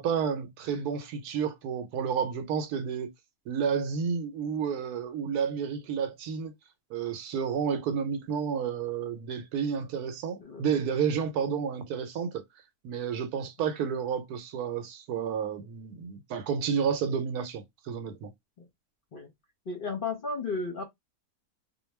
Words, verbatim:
pas un très bon futur pour, pour l'Europe. Je pense que des, l'Asie ou, euh, ou l'Amérique latine euh, seront économiquement euh, des pays intéressants, des, des régions pardon, intéressantes, mais je pense pas que l'Europe soit, soit, enfin, continuera sa domination, très honnêtement. Oui. Et, et en passant de...